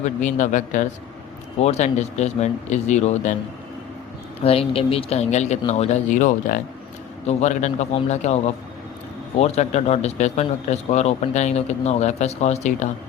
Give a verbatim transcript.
between the vectors force and displacement is zero, then अगर इनके बीच का एंगल कितना हो जाए, ज़ीरो हो जाए, तो वर्क डन का फॉर्मूला क्या होगा, force vector dot displacement vector. इसको अगर ओपन करेंगे तो कितना होगा, एफ एस कॉस थीटा